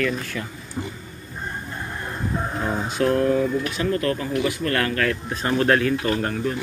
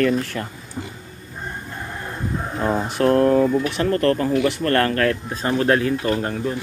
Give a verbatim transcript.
Yan siya. Oh, so bubuksan mo to, panghugas mo lang kahit saan mo dalhin to hanggang doon.